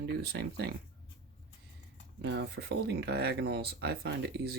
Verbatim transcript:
and do the same thing. Now for folding diagonals, I find it easy